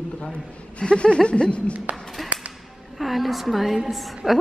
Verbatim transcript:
Alles meins.